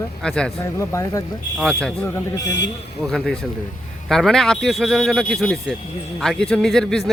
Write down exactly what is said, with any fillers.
আচ্ছা আচ্ছা, এগুলো বাইরে থাকবে। আচ্ছা, এগুলো ওখান থেকে সেল দিবে। ওখান থেকে সেল দিবে, তার মানে আত্মীয় স্বজনের জন্য কিছু নিচ্ছেন আর কিছু নিজের বিজনেস